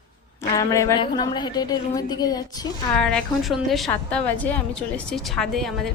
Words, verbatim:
আর আমরা এবার এখন আমরা হেঁটে হেঁটে রুমের দিকে যাচ্ছি। আর এখন সন্ধ্যে সাতটা বাজে, আমি চলে এসেছি ছাদে। আমাদের